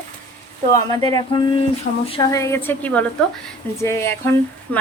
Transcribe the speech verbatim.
তো আমাদের এখন সমস্যা হয়ে গেছে কি বলতো, যে এখন